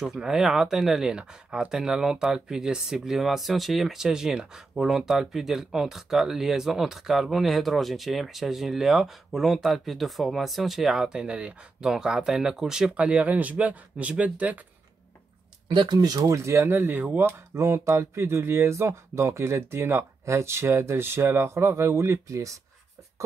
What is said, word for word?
شوف معايا عاطينا لينا عاطينا لونطالبي ديال السبليماسيون هي محتاجينها، ولونطالبي ديال اونتر ليزون اونتر كربون هيدروجين هي محتاجين ليها، ولونطالبي دو فورماسيون هي عاطينا ليها. دونك عاطينا كلشي، بقى لي غير نجبد نجبد داك داك المجهول ديالنا اللي هو لونطالبي دو ليزون. دونك الا دينا هادشي هذا للجهه الاخرى غيولي بليس